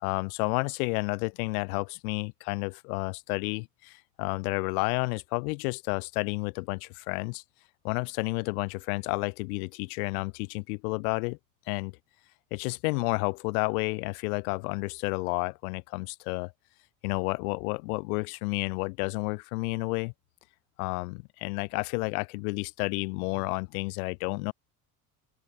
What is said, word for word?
Um, so I want to say another thing that helps me kind of uh, study um, that I rely on is probably just uh, studying with a bunch of friends. When I'm studying with a bunch of friends, I like to be the teacher and I'm teaching people about it. And it's just been more helpful that way. I feel like I've understood a lot when it comes to, you know, what what what what works for me and what doesn't work for me in a way. Um, and like I feel like I could really study more on things that I don't know